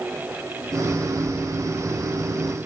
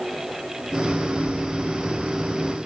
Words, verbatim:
(no speech)